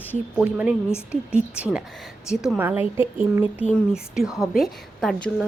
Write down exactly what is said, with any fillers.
বেশি পরিমাণে মিষ্টি দিচ্ছি না, যেহেতু মালাইটা এমনিতেই মিষ্টি হবে তার জন্য